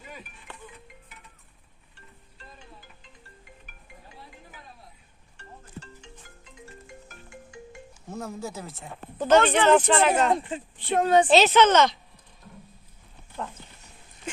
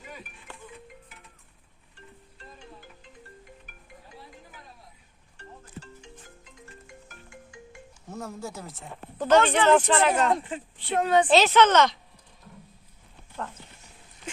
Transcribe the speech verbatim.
Bundan bunu da ödemişler. Bu da bizim Osman Aga. Bir şey olmaz. El salla. Bak.